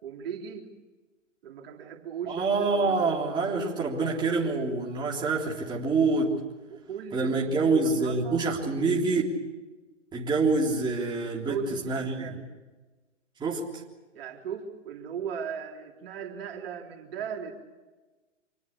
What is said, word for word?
ومليجي لما كان بيحب اوشا. اه ايوه شفت ربنا كرمه وان هو سافر في تابوت بدل ما وكل يتجوز اوشا اخت مليجي اتجوز آه، البنت اتجوز اسمها ايه؟ شفت؟ يعني شوف اللي هو يعني اتنقل نقله من ده